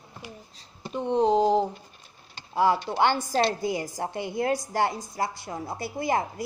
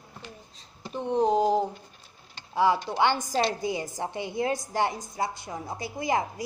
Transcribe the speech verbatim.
to uh, to answer this. Okay, here's the instruction. Okay, kuya,